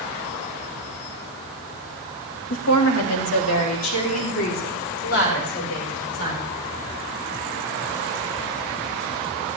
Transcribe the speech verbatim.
The former had been so very cheery and breezy, the latter so dazed and silent.